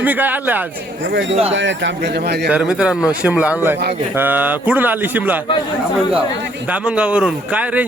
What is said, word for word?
तुम्ही काय आणलंय आज? तर मित्रांनो शिमला आणलाय. कुठून आली शिमला? धामणगाव वरून. काय रेंज